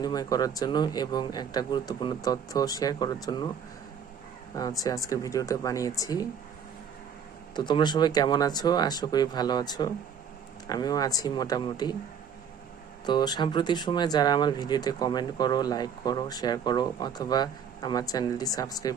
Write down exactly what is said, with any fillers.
বিনিময় করার জন্য এবং একটা গুরুত্বপূর্ণ তথ্য শেয়ার করার জন্য হচ্ছে আজকের ভিডিওটা বানিয়েছি। তো তোমরা সবাই কেমন আছো? আশা করি ভালো আছো, আমিও আছি মোটামুটি। তো সাম্প্রতিক সময়ে যারা আমার ভিডিওতে কমেন্ট করো, লাইক করো, শেয়ার করো অথবা আমার চ্যানেলটি সাবস্ক্রাইব